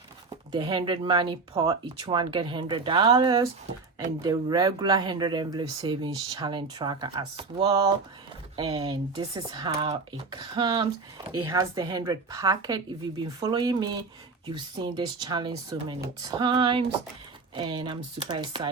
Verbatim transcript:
the hundred money pot, each one get one hundred dollars, and the regular one hundred envelope savings challenge tracker as well. And this is how it comes. It has the one hundred packet. If you've been following me, you've seen this challenge so many times, and I'm super excited.